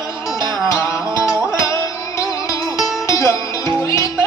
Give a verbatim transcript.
gần gũi